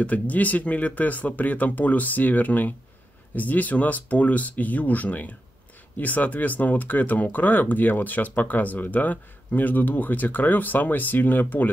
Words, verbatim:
Это десять миллитесла, при этом полюс северный. Здесь у нас полюс южный. И, соответственно, вот к этому краю, где я вот сейчас показываю, да, между двух этих краев самое сильное поле.